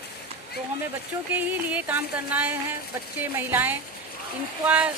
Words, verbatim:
तो हमें बच्चों के ही लिए काम करना है। बच्चे, महिलाएं, इनका